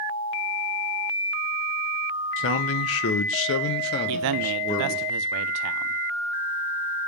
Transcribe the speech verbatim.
Sounding showed seven fathoms. He then made the best of his way to town.